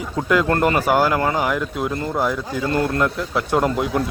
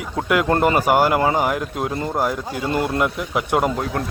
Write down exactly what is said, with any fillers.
കുട്ടയെ കൊണ്ടുവന്ന സാധനമാണ് ആയിരത്തി ഒരുന്നൂറ് ആയിരത്തി ഇരുന്നൂറിനൊക്കെ കച്ചവടം പോയിക്കൊണ്ടിരിക്കുന്നത്.